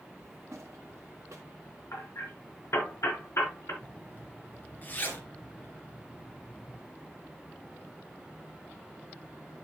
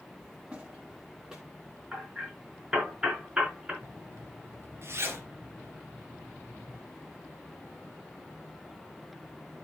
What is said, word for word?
(no speech)